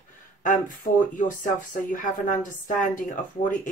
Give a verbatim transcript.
um, for yourself, so you have an understanding of what it